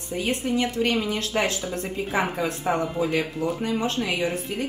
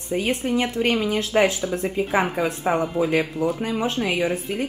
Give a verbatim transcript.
Если нет времени ждать, чтобы запеканка стала более плотной, можно ее разделить